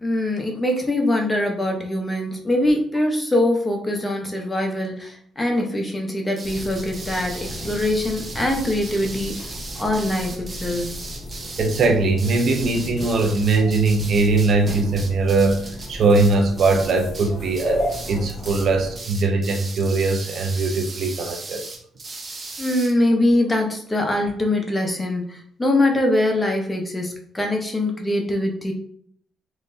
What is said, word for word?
Mm, it makes me wonder about humans. Maybe we're so focused on survival and efficiency that we forget that exploration and creativity are life itself. Exactly. Maybe meeting or imagining alien life is a mirror showing us what life could be at its fullest, intelligent, curious, and beautifully connected. Hmm, maybe that's the ultimate lesson. No matter where life exists, connection, creativity.